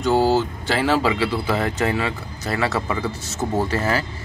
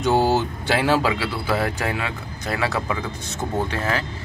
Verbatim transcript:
जो चाइना बरगद होता है, चाइना चाइना का बरगद जिसको बोलते हैं,